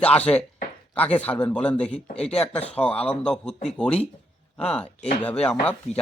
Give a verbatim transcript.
আসে কাকে ছাড়বেন বলেন দেখি। এইটা একটা স আনন্দ ফুর্তি করি, হ্যাঁ। এইভাবে আমরা পিঠা